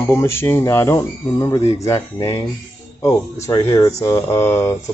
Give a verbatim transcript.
machine. Now I don't remember the exact name. Oh, it's right here. It's a, uh, it's a